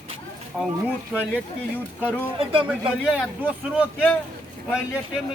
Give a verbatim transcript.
और હું टॉयलेट की यूज करूँ, मुझे लिए दोसरों के टॉयलेट में